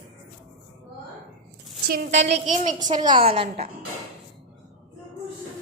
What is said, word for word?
చింతలికి mixture కావాలంట.